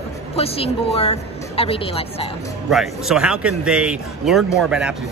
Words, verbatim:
pushing more everyday lifestyle. Right. So how can they learn more about Aptitude